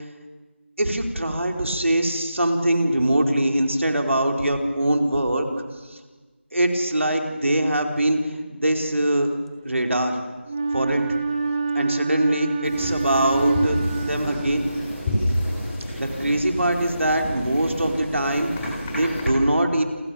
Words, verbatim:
If you try to say something remotely instead about your own work, it's like they have been this uh, radar for it, and suddenly it's about them again. The crazy part is that most of the time they do not